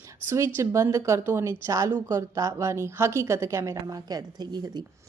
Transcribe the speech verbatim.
Switch બંધ કરતો અને ચાલુ કરતાની હકીકત કેમેરામાં કેદ થઈ ગઈ હતી.